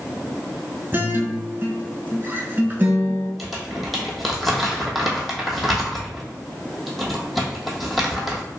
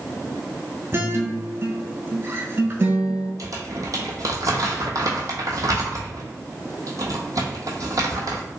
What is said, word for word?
(no speech)